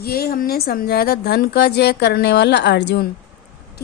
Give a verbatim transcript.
ये हमने समझाया था धन का जय करने वाला अर्जुन।